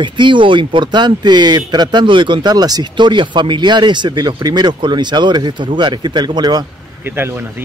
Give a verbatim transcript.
Festivo importante, tratando de contar las historias familiares de los primeros colonizadores de estos lugares. ¿Qué tal? ¿Cómo le va? ¿Qué tal? Buenos días.